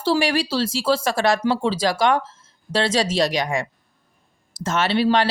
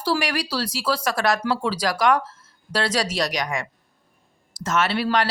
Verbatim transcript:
वास्तु में भी तुलसी को सकारात्मक ऊर्जा का दर्जा दिया गया है। धार्मिक मान्यता